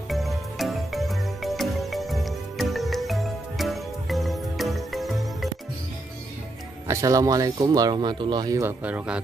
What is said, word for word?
Assalamualaikum warahmatullahi wabarakatuh.